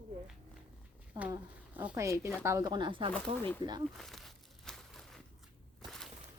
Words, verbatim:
Ah, okay, tinatawag ako na asawa ko. Wait lang.